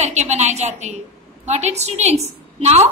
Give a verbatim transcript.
करके बनाए जाते हैं। Got it students? नाउ